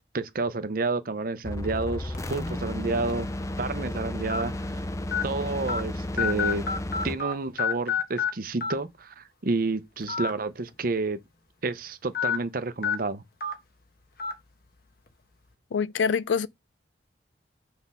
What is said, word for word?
pescado zarandeado, camarones zarandeados, pulpo zarandeado, carne zarandeada. Todo este tiene un sabor exquisito y pues la verdad es que es totalmente recomendado. Uy, qué ricos.